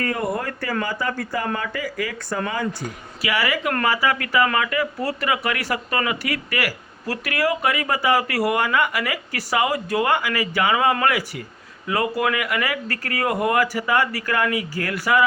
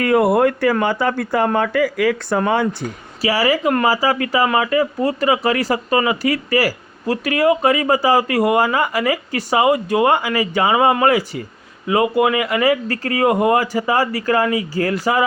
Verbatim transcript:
હોય તે માતા પિતા માટે એક સમાન છે. ક્યારેક માતા પિતા માટે પુત્ર કરી શકતો નથી તે પુત્રીઓ કરી બતાવતી હોવાના અનેક કિસ્સાઓ જોવા અને જાણવા મળે છે. લોકોને અનેક દીકરીઓ હોવા છતાં દીકરાની ઘેલસા